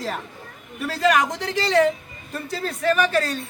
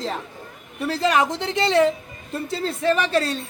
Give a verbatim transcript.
तुम्ही जर अगोदर गेले तुमची मी सेवा करेल.